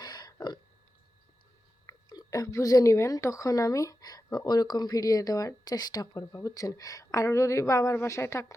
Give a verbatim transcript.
বুঝে নেবেন, তখন আমি ওরকম ভিডিও দেওয়ার চেষ্টা করব, বুঝছেন। আর যদি বাবার বাসায় থাকতে